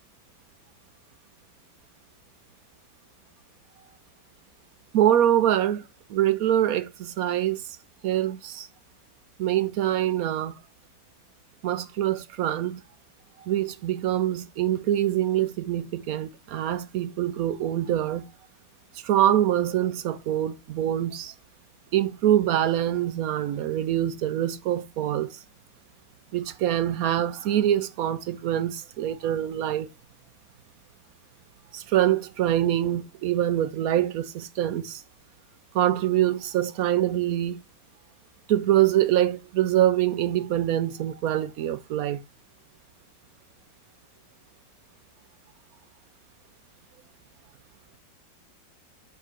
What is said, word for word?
Moreover, regular exercise helps maintain uh, muscular strength, which becomes increasingly significant as people grow older. Strong muscles support bones, improve balance, and reduce the risk of falls, which can have serious consequences later in life. Strength training, even with light resistance, contributes sustainably to pros- like preserving independence and quality of life.